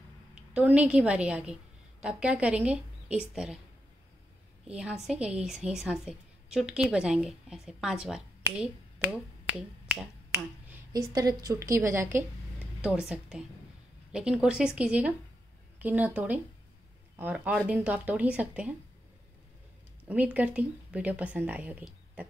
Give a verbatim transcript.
तोड़ने की बारी आ गई। तो आप क्या करेंगे, इस तरह यहाँ से या इस हाथ से चुटकी बजाएंगे ऐसे पांच बार, एक दो तीन चार पाँच, इस तरह चुटकी बजा के तोड़ सकते हैं। लेकिन कोशिश कीजिएगा कि न तोड़ें, और और दिन तो आप तोड़ ही सकते हैं। उम्मीद करती हूँ वीडियो पसंद आई होगी। तब